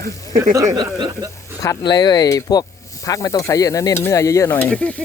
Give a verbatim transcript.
ผัดอะไรเว้ยพวกพักไม่ต้องใส่เยอะนะเน้นเนื้อเยอะๆหน่อย